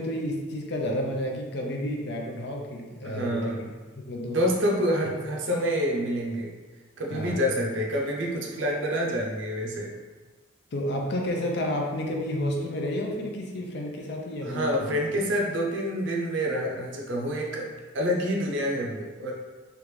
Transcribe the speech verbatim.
भी इस चीज का ज्यादा मजा है कि कभी भी बैट उठाओ खिड़की के बाहर निकल हाँ, गए, मतलब दो मिनट दोस्तों को हर हर समय मिलेंगे, कभी भी जा हाँ। सकते हैं, कभी भी कुछ प्लान बना जाएंगे वैसे। तो आपका कैसा था, आपने कभी हॉस्टल में रहे हो फिर किसी फ्रेंड के साथ या रूम हाँ, में? फ्रेंड के साथ दो तीन दिन में रह, रह चुका हूँ, एक अलग ही दुनिया है वो। और